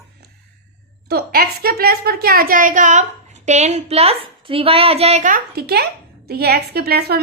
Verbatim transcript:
तो x के place पर क्या आ जाएगा, अब टेन प्लस थ्री वाई आ जाएगा, ठीक है। तो ये x के प्लेस पर